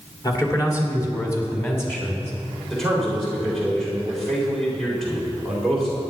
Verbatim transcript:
After pronouncing these words with immense assurance, the terms of this capitulation were faithfully adhered to on both sides.